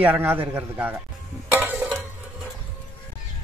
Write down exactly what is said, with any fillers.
இறங்காத இருக்கிறதுக்காக.